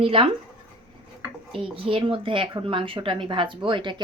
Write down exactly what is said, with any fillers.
নিলাম এই ঘিয়ের মধ্যে এখন মাংসটা আমি ভাজবো। এটাকে